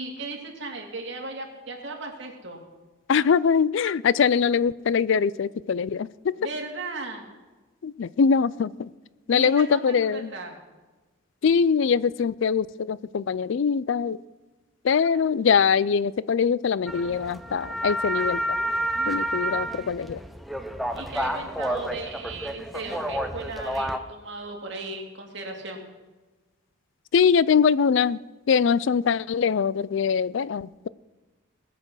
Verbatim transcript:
¿Y qué dice Chanel? Que ya, vaya, ya se va para sexto. A Chanel no le gusta la idea de irse de psicología. ¿Verdad? No, no le gusta por él. Sí, ella se siente a gusto con sus compañeritas, pero ya ahí en ese colegio solamente llegan hasta ese nivel. Tiene que ir a otro colegio. Tomado por ahí en consideración. Sí, yo tengo algunas que no son tan lejos, porque, bueno,